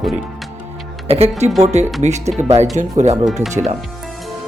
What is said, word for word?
করি। এক একটি বোটে বিশ থেকে বাইশ জন করে আমরা উঠেছিলাম।